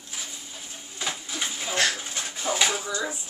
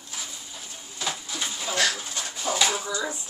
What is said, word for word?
Poke, poke reverse.